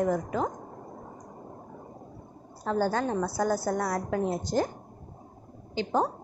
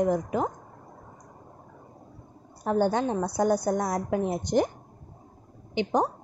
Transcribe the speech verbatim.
வரட்டும். அவ்வளோதான், நம்ம மசாலாஸ் எல்லாம் ஆட் பண்ணியாச்சு. இப்போ